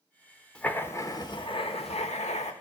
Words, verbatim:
(no speech)